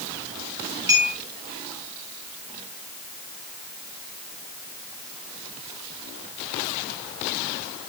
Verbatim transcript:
(no speech)